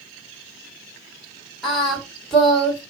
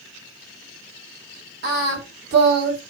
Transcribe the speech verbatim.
Apple.